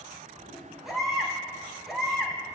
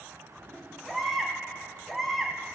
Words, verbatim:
(no speech)